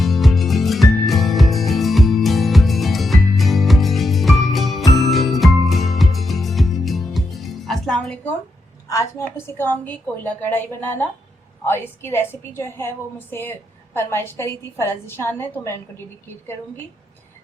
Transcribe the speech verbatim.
अस्सलाम वालेकुम। आज मैं आपको सिखाऊंगी कोयला कढ़ाई बनाना और इसकी रेसिपी जो है वो मुझसे फरमाइश करी थी फराज ज़ीशान ने, तो मैं उनको डेडिकेट करूंगी।